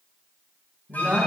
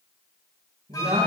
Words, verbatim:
Na